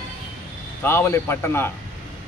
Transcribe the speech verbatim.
కావలి పట్టణ